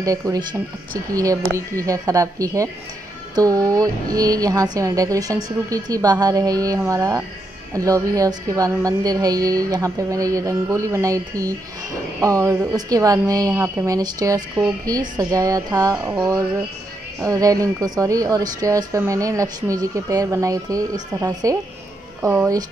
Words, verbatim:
Decoration अच्छी की है, बुरी की है, ख़राब की है। तो ये यहाँ से मैंने डेकोरेशन शुरू की थी। बाहर है ये हमारा लॉबी है, उसके बाद में मंदिर है ये, यहाँ पे मैंने ये रंगोली बनाई थी और उसके बाद में यहाँ पे मैंने स्टेयर्स को भी सजाया था और रेलिंग को सॉरी और स्टेयर्स पे मैंने लक्ष्मी जी के पैर बनाए थे इस तरह से। और